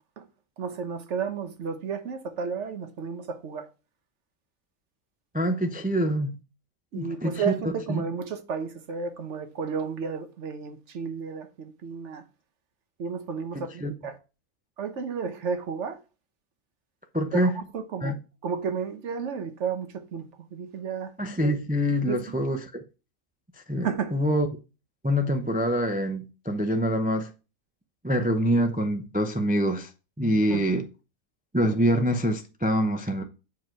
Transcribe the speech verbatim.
Como se nos quedamos los viernes a tal hora y nos ponemos a jugar. Ah, qué chido, Y qué pues era chido, gente como sí. de muchos países, era como de Colombia, de, de Chile, de Argentina, y nos ponemos Qué a chido. platicar. Ahorita yo le dejé de jugar, ¿Por pero qué? justo como, Ah, como que me, ya le dedicaba mucho tiempo. Y dije, ya, ah, sí, sí, ya es los juegos. suficiente. eh, Sí, hubo una temporada en donde yo nada más me reunía con dos amigos Ujú. y los viernes estábamos en